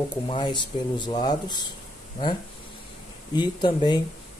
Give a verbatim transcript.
pouco mais pelos lados, né? E também